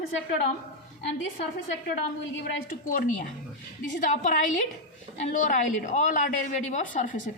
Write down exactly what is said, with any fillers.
ectoderm, and this surface ectoderm will give rise to cornea. This is the upper eyelid and lower eyelid. All are derivative of surface ectoderm.